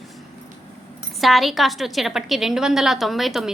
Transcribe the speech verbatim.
sari cost వచ్చేటప్పటికి రెండు వందల తొంభై తొమ్మిది